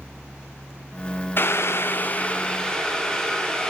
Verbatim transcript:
(no speech)